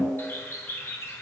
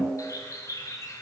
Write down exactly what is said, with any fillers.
(no speech)